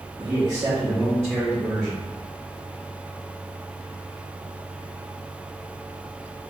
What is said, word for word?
He accepted a momentary conversion.